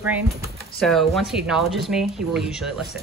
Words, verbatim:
brain. So once he acknowledges me, he will usually listen.